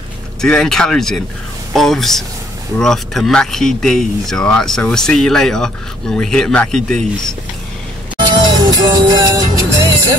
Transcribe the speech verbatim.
So you're getting calories in. Obvs, we're off to Mackie D's, alright? So we'll see you later when we hit Mackie D's.